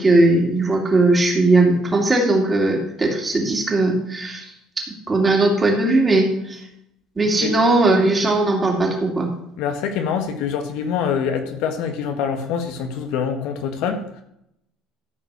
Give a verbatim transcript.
ils voient que je suis française, donc euh, peut-être ils se disent que qu'on a un autre point de vue, mais, mais sinon, euh, les gens n'en parlent pas trop, quoi. Mais alors ça qui est marrant, c'est que genre typiquement, euh, à toute personne à qui j'en parle en France, ils sont tous globalement contre Trump.